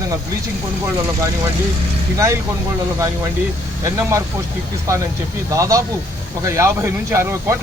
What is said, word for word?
bleaching కొనుగోళ్లలో కానివ్వండి, phenyl కొనుగోళ్లలో కానివ్వండి, NMR post ఇప్పిస్తానని చెప్పి దాదాపు ఒక యాభై నుంచి అరవై కోట్ల